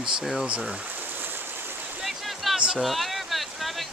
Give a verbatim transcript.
Sails are set.